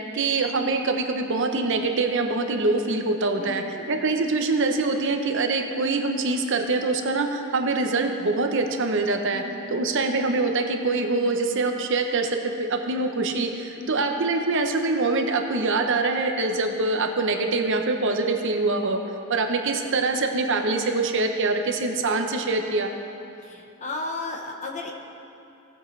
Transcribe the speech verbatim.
कि हमें कभी-कभी बहुत ही नेगेटिव या बहुत ही लो फ़ील होता होता है या कई सिचुएशंस ऐसी होती हैं कि अरे कोई हम चीज़ करते हैं तो उसका ना हमें रिज़ल्ट बहुत ही अच्छा मिल जाता है। तो उस टाइम पे हमें होता है कि कोई हो जिससे हम शेयर कर सकते हैं अपनी वो खुशी। तो आपकी लाइफ़ में ऐसा कोई मोमेंट आपको याद आ रहा है जब आपको नेगेटिव या फिर पॉज़िटिव फ़ील हुआ हो? और आपने किस तरह से अपनी फैमिली से वो शेयर किया और किस इंसान से शेयर किया? अ, अगर